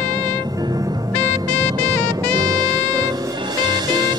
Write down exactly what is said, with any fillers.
(no speech)